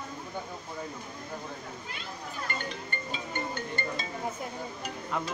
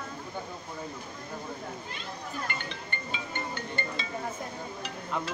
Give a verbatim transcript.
আলু